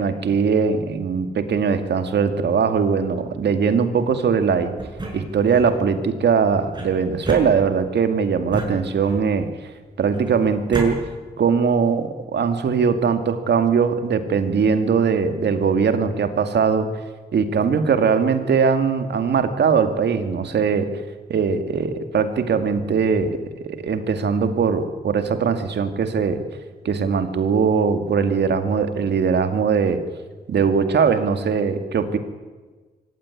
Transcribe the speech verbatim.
Aquí en un pequeño descanso del trabajo y bueno, leyendo un poco sobre la hi- historia de la política de Venezuela, de verdad que me llamó la atención eh, prácticamente cómo han surgido tantos cambios dependiendo de- del gobierno que ha pasado y cambios que realmente han, han marcado al país. No sé, eh, eh, prácticamente eh, empezando por, por esa transición que se que se mantuvo por el liderazgo, el liderazgo de, de Hugo Chávez. No sé qué opinas.